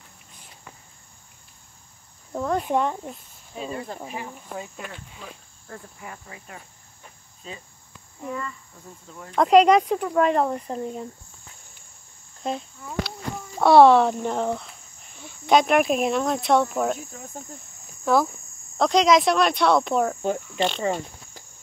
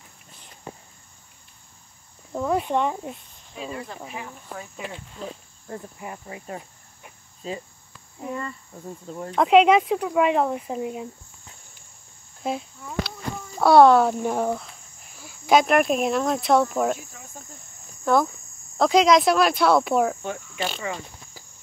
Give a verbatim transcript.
So what was that? This hey, there's a path right there. Look, there's a path right there. See it? Yeah. Goes into the woods. Okay, it got super bright all of a sudden again. Okay. Oh no. It got dark again. I'm going to teleport. Did you throw something? No. Okay, guys, I'm going to teleport. What? Got thrown.